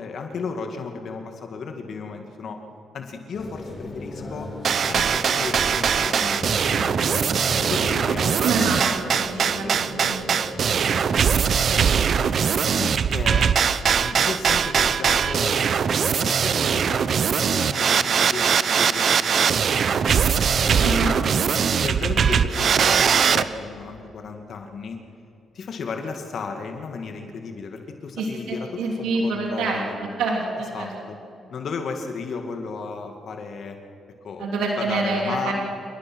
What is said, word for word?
Eh, anche loro diciamo che abbiamo passato davvero dei bei momenti, sono anzi io forse preferisco anche quaranta anni, ti faceva rilassare in una maniera incredibile, perché tu Ti sapevi che era sen ti tutto sotto sentivi controllo. contento, certo, Esatto. certo. Non dovevo essere io quello a fare, A ecco, dover tutta la tenere la la car